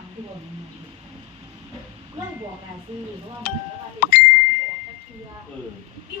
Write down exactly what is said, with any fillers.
ที่บอกมันไม่บอกการซื้อเพราะว่ามันก็ว่าเด็กสาวเขาบอกจะเชื่อ